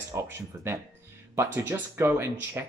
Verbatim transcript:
option for them. But to just go and check